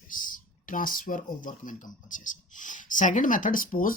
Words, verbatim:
this transfer of workman compensation. Second method, suppose